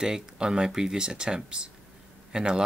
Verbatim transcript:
take on my previous attempts, and a lot